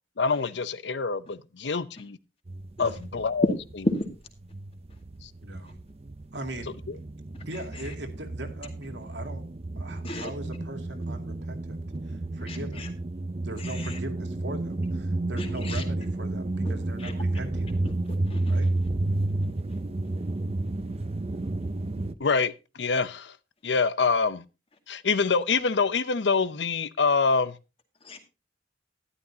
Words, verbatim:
not only just error, but guilty of blasphemy. Yeah, I mean, so, yeah. If they're, you know, I don't. How is a person unrepentant forgiven? There's no forgiveness for them. There's no remedy for them because they're not repenting, right? Right. Yeah. Yeah. Um. Even though, even though, even though the um.